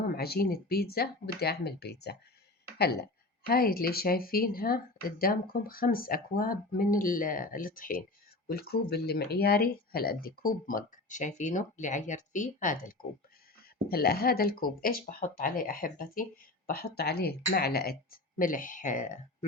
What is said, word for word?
عجينة بيتزا وبدي أعمل بيتزا. هلأ هاي اللي شايفينها قدامكم خمس أكواب من الطحين، والكوب اللي معياري هلأ بدي كوب مج، شايفينه اللي عيرت فيه هذا الكوب. هلأ هذا الكوب إيش بحط عليه أحبتي؟ بحط عليه معلقة ملح